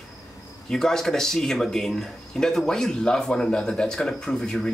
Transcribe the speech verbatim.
You guys are going to see him again. You know, the way you love one another, that's going to prove if you really